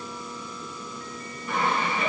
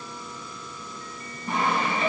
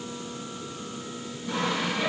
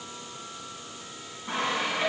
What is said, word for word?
(no speech)